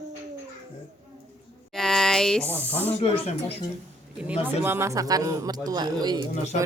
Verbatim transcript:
Guys, ini semua masakan mertua. Wih,